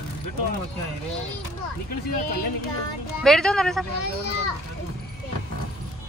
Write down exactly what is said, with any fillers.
बैठ जाओ ना सर।